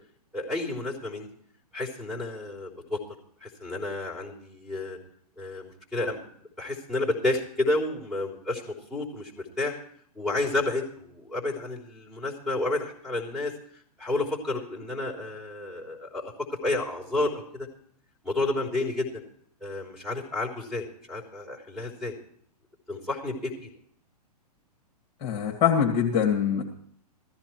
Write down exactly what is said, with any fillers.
أ أي مناسبة مني، باحس إن أنا باتوتر، باحس إن أنا عندي آآ مشكلة، باحس إن أنا باتاخد كده وما بابقاش مبسوط ومش مرتاح، وعايز أبعد وأبعد عن المناسبة وأبعد حتى عن الناس، باحاول أفكّر إن أنا آآ أفكّر في أي أعذار أو كده، الموضوع ده بقى مضايقني جدًا، آآ مش عارف أعالجه إزاي، مش عارف أحلّها إزاي، تنصحني بإيه فيها؟ آآ فاهمِك جدًا.